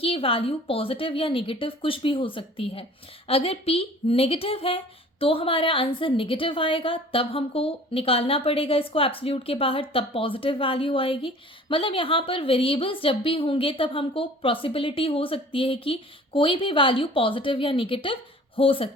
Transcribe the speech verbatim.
की value positive या negative कुछ भी हो सकती है। अगर P नेगेटिव है तो हमारा आंसर नेगेटिव आएगा, तब हमको निकालना पड़ेगा इसको एब्सोल्यूट के बाहर, तब पॉजिटिव वैल्यू आएगी। मतलब यहाँ पर वेरिएबल्स जब भी होंगे तब हमको पॉसिबिलिटी हो सकती है कि कोई भी वैल्यू पॉजिटिव या नेगेटिव हो सकती है।